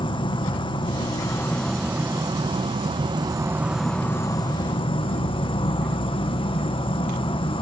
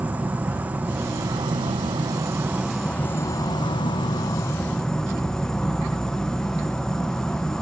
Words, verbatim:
(no speech)